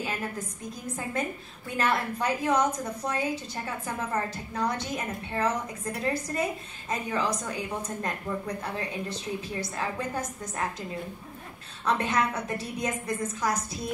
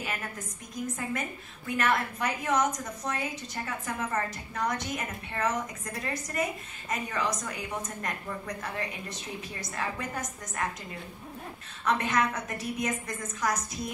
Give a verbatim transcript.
the end of the speaking segment. We now invite you all to the foyer to check out some of our technology and apparel exhibitors today, and you're also able to network with other industry peers that are with us this afternoon. On behalf of the D B S Business Class team,